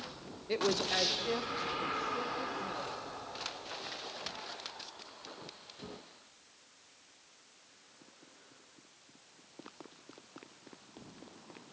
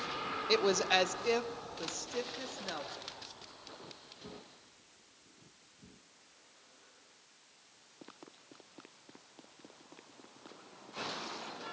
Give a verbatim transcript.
It was as if the stiffest metal.